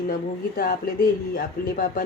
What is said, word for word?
न भोगिता आपले देही आपले पापांनी